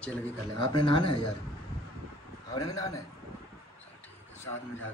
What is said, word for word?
चल के कर लेंगे। आपने नहाना है यार? आपने भी नहाना है? ठीक है, साथ में जा